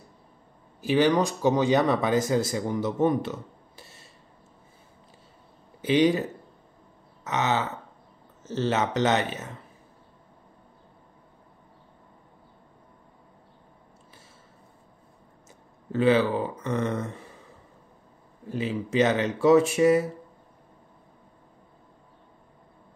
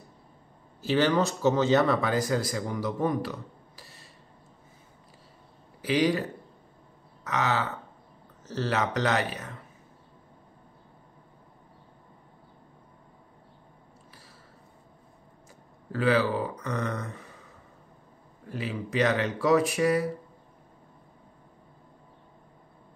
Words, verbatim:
Y vemos cómo ya me aparece el segundo punto. Ir a la playa. Luego, eh, limpiar el coche.